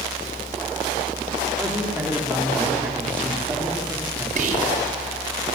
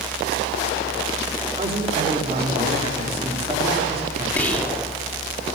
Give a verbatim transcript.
D.